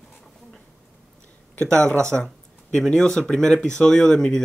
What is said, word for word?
¿Qué tal, raza? Bienvenidos al primer episodio de mi video.